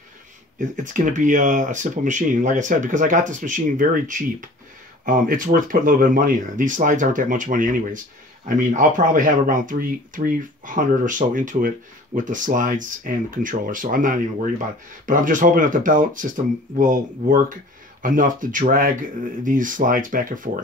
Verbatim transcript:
it, it's going to be a, a simple machine. Like I said, because I got this machine very cheap, um, it's worth putting a little bit of money in it. These slides aren't that much money anyways. I mean, I'll probably have around three three hundred or so into it with the slides and the controller, so I'm not even worried about it. But I'm just hoping that the belt system will work enough to drag these slides back and forth.